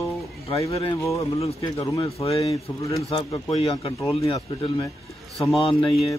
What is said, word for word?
Driver हैं वो ambulance के घरों में सोए हैं। सुपरिटेंडेंट साहब का कोई यहाँ कंट्रोल नहीं, हॉस्पिटल में सामान नहीं है।